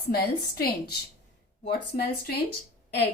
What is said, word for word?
smells strange? What smells strange? Egg.